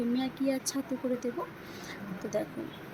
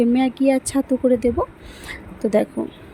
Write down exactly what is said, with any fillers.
Maggi আর ছাতু করে দেব। তো দেখো